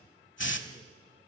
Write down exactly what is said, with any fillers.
(no speech)